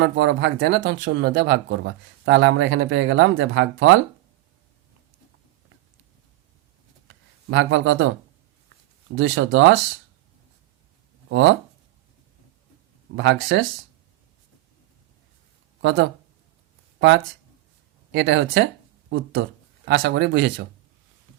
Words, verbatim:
পর ভাগ যায় না, তখন শূন্য দিয়ে ভাগ করবা। তাহলে আমরা এখানে পেয়ে গেলাম যে ভাগফল ভাগফল কত দুইশো দশ ও ভাগশেষ কত পাঁচ। এটা হচ্ছে উত্তর। আশা করি বুঝেছো।